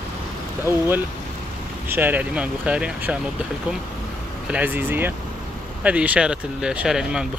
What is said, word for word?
بأول شارع الإمام البخاري عشان نوضح لكم في العزيزية. هذه إشارة شارع الإمام البخاري.